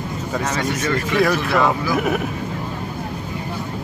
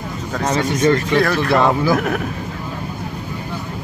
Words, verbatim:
Že tady já myslím, že už to dávno.